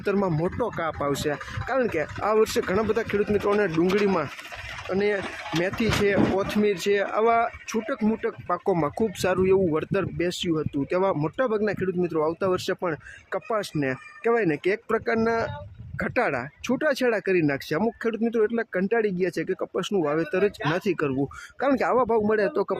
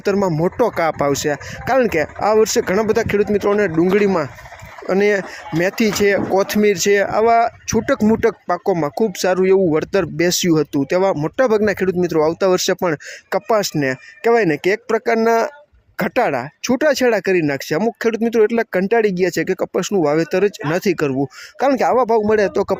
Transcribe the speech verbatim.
ખેતરમાં મોટો કાપ આવશે, કારણ કે આ વર્ષે ઘણા બધા ખેડૂત મિત્રોને ડુંગળીમાં અને મેથી છે, કોથમીર છે, આવા છૂટક મૂટક પાકોમાં ખૂબ સારું એવું વળતર બેસ્યું હતું. તેવા મોટાભાગના ખેડૂત મિત્રો આવતા વર્ષે પણ કપાસને કહેવાય ને કે એક પ્રકારના ઘટાડા છૂટાછેડા કરી નાખશે. અમુક ખેડૂત મિત્રો એટલા કંટાળી ગયા છે કે કપાસનું વાવેતર જ નથી કરવું, કારણ કે આવા ભાવ મળે તો